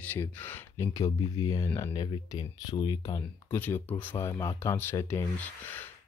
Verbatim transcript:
save, link your B V N and everything. So you can go to your profile, my account settings,